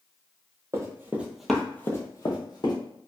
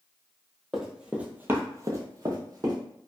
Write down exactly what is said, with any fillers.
(no speech)